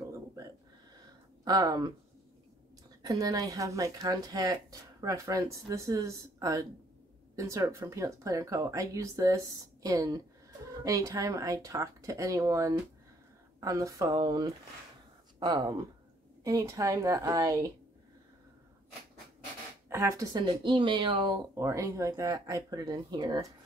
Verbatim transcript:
a little bit. Um, and then I have my contact reference. This is a insert from Peanuts Planner Co. I use this in anytime I talk to anyone on the phone, um, anytime that I have to send an email or anything like that, I put it in here.